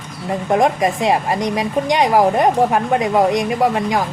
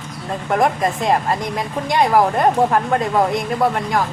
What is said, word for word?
หนึ่งปลาลดกระแสบอันนี้แม่นคุณยายเว้าเด้อบ่พันบ่ได้เว้าเองเด้อบ่มันย่อง